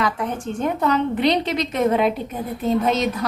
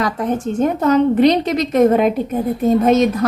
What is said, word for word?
आता है चीज़ें, तो हम ग्रीन की भी कई वैरायटी कह देते हैं भाई ये धान